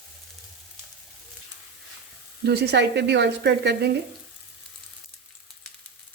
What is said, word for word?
दूसरी साइड पे भी ऑयल स्प्रेड कर देंगे।